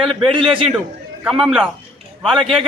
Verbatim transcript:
బేడీ లేచిండు ఖమ్మంలో వాళ్ళకి